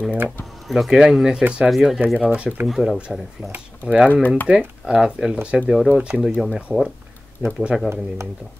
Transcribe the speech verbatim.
Lo que era innecesario, ya llegado a ese punto, era usar el flash. Realmente, el reset de oro, siendo yo mejor, le puedo sacar rendimiento.